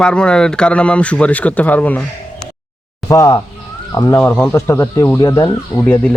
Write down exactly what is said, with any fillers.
পারবো না, কারণ আমি সুপারিশ করতে পারবো না। আপনি আমার পঞ্চাশ হাজার টাকা উড়িয়ে দেন, উড়িয়ে দিলে